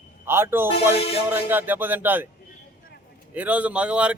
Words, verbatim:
Auto ఉపాధి తీవ్రంగా దెబ్బతింటుంది. ఈరోజు మగవారికి